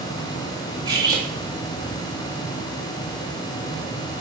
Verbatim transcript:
(no speech)